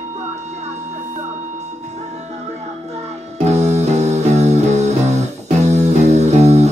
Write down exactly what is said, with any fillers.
(no speech)